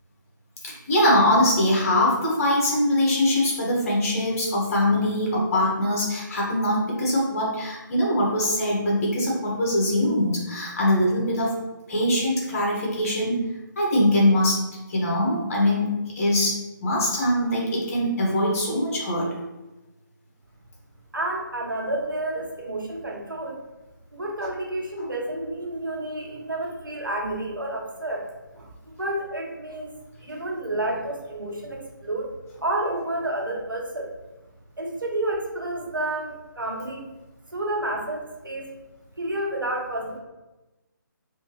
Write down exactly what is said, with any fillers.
Yeah, honestly, half the fights in relationships, whether friendships or family or partners, happen not because of what you know what was said, but because of what was assumed, and a little bit of patient clarification. I think it must, you know, I mean, is must, and like it can avoid so much hurt. And another layer is emotion control. Good communication doesn't mean you ne- never feel angry or upset, but it means you don't let those emotions explode all over the other person. Instead, you express them calmly so the message stays clear without causing.